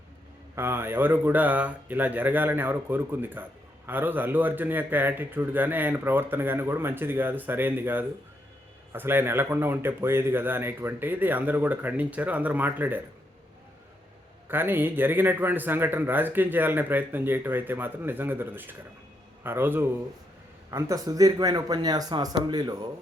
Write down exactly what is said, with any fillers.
ఎవరు కూడా ఇలా జరగాలని ఎవరు కోరుకుంది కాదు. ఆ రోజు అల్లు అర్జున్ యొక్క యాటిట్యూడ్ కానీ ఆయన ప్రవర్తన కానీ కూడా మంచిది కాదు, సరైనది కాదు, అసలు ఆయన వెళ్లకుండా ఉంటే పోయేది కదా అనేటువంటిది అందరూ కూడా ఖండించారు, అందరూ మాట్లాడారు. కానీ జరిగినటువంటి సంఘటన రాజకీయం చేయాలనే ప్రయత్నం చేయటం అయితే మాత్రం నిజంగా దురదృష్టకరం. ఆ రోజు అంత సుదీర్ఘమైన ఉపన్యాసం అసెంబ్లీలో